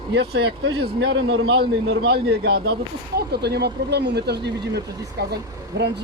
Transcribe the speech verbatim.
Jeszcze jak ktoś jest w miarę normalny i normalnie gada, to to spoko, to nie ma problemu, my też nie widzimy przeciwwskazań. Wręcz